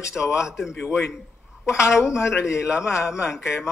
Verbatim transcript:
واحد بوين وحنا ومهد عليه لا ما ما